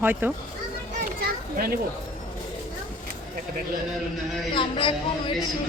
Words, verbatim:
হয়তো আমরা এখন